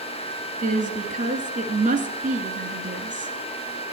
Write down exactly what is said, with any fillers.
It is because it must be that it is.